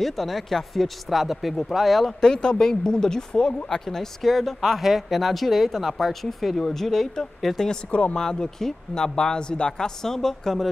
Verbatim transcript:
né, que a Fiat Strada pegou para ela. Tem também bunda de fogo aqui na esquerda. A ré é na direita, na parte inferior direita. Ele tem esse cromado aqui na base da caçamba. Câmera